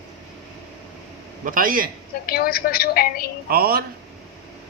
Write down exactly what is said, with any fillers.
बताइए। Q is equals to N E और